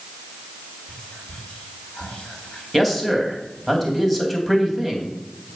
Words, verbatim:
Yes, sir, but it is such a pretty thing.